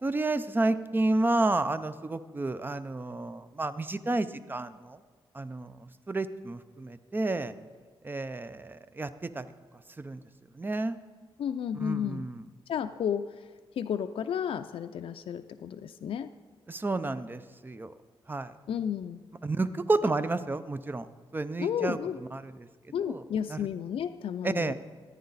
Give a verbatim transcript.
とりあえず最近は、あの、すごく、あの、まあ、短い時間の、あの、ストレッチも含めて、ええ、やってたりとかするんですよね。ふんふんうふんふん。ん。じゃあ、こう、日頃からされてらっしゃるってことですね。そうなんですよ。はうん。い。ま、抜くこともありますよ、もちろん。それ抜ういちゃうことんうん。もあるんですけうん、ど、なる休みもね、たまえに。え。